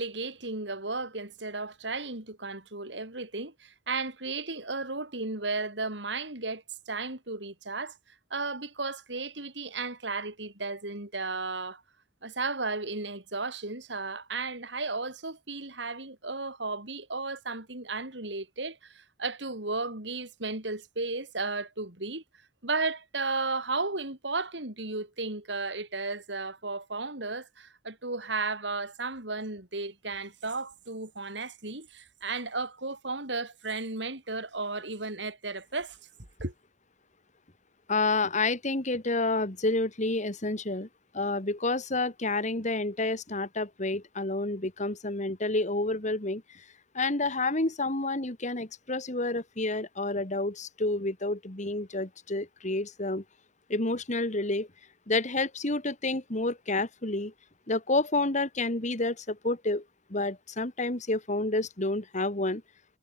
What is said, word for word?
delegating a work instead of trying to control everything, and creating a routine where the mind gets time to recharge, uh, because creativity and clarity doesn't uh, survive in exhaustion. Uh, and I also feel having a hobby or something unrelated uh, to work gives mental space uh, to breathe. But uh, how important do you think uh, it is uh, for founders uh, to have uh, someone they can talk to honestly, and a co-founder, friend, mentor, or even a therapist? Uh, I think it uh, absolutely essential uh, because uh, carrying the entire startup weight alone becomes uh, mentally overwhelming, and uh, having someone you can express your fear or uh, doubts to without being judged creates um, emotional relief that helps you to think more carefully. The co-founder can be that supportive, but sometimes your founders don't have one,